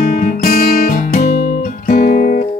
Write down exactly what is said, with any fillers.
(no speech)